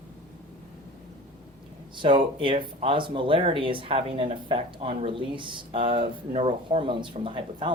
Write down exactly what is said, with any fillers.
So if osmolarity is having an effect on release of neurohormones from the hypothalamus,